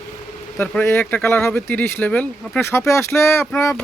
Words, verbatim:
তারপরে এই একটা কালার হবে তিরিশ লেভেল। আপনার শপে আসলে আপনারা